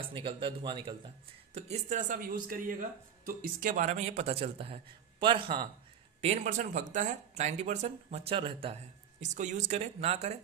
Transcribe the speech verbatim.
Gas निकलता है, धुआं निकलता है। तो इस तरह से आप यूज़ करिएगा तो इसके बारे में ये पता चलता है। पर हाँ, टेन परसेंट भगता है, नाइन्टी परसेंट मच्छर रहता है। इसको यूज़ करें ना करें